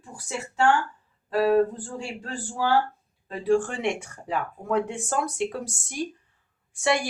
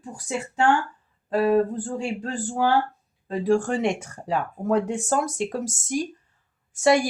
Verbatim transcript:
pour certains, euh, vous aurez besoin de renaître. Là, au mois de décembre, c'est comme si, ça y